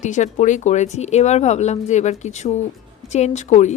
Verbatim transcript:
T shirt পরেই করেছি। এবার ভাবলাম যে এবার কিছু চেঞ্জ করি,